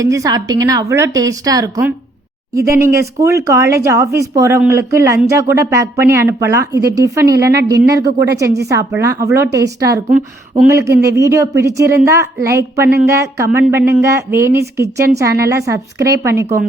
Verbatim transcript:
செஞ்சு சாப்பிட்டீங்கன்னா அவ்வளோ டேஸ்ட்டாக இருக்கும். இதை நீங்கள் ஸ்கூல் காலேஜ் ஆஃபீஸ் போகிறவங்களுக்கு லஞ்சாக கூட பேக் பண்ணி அனுப்பலாம். இது டிஃபன் இல்லைன்னா டின்னருக்கு கூட செஞ்சு சாப்பிட்லாம். அவ்வளோ டேஸ்ட்டாக இருக்கும். உங்களுக்கு இந்த வீடியோ பிடிச்சிருந்தா லைக் பண்ணுங்கள், கமெண்ட் பண்ணுங்கள், வேனிஸ் கிச்சன் சேனலை சப்ஸ்கிரைப் பண்ணிக்கோங்க.